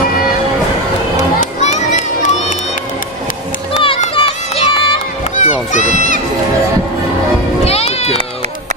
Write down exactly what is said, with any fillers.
Go on, sugar. Good girl.